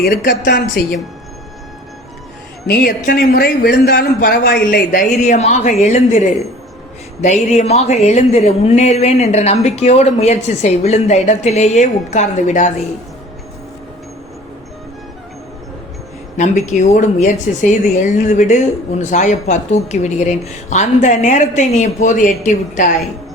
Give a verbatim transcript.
இருக்கத்தான் செய்யும். நீ எத்தனை முறை விழுந்தாலும் பரவாயில்லை, தைரியமாக எழுந்திரு, தைரியமாக எழுந்திரு, முன்னேறுவேன் என்ற நம்பிக்கையோடு முயற்சி செய். விழுந்த இடத்திலேயே உட்கார்ந்து விடாதே. நம்பிக்கையோடு முயற்சி செய்து எழுந்து விடு. உன் சாயப்பா தூக்கி விடுகிறேன். அந்த நேரத்தை நீ எப்போது எட்டி விட்டாய்?